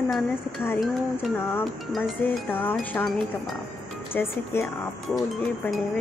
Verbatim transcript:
बनाना सिखा रही हूँ जनाब मज़ेदार शामी कबाब। जैसे कि आपको ये बने हुए